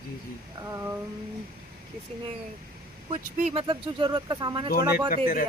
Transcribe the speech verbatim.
जी जी किसी ने कुछ भी मतलब जो जरूरत का सामान है थोड़ा बहुत दे दिया,